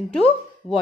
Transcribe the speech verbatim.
into water.